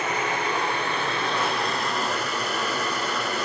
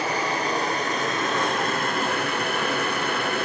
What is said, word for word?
(no speech)